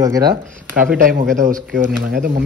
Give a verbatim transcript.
वगैरह काफ़ी टाइम हो गया था उसके और नहीं मांगा, तो